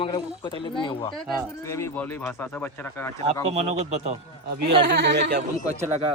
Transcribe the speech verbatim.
आपको मनोगत बताओ, अभी अर्जुन भैया क्या हमको अच्छा लगा।